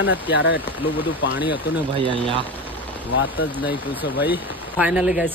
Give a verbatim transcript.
અત્યારે એટલું બધું પાણી હતું ને ભાઈ અહીંયા વાત જ નહીં પૂછો ભાઈ. Finally guys